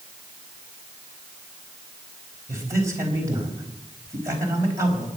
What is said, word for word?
If this can be done, the economic outlook